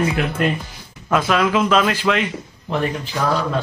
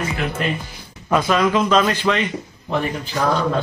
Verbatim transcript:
करते हैं। अस्सलाम वालेकुम दानिश भाई। वालेकुम सलाम।